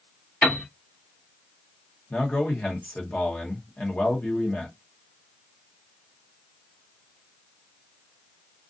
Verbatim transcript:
Now go we hence, said Balin, and well be we met.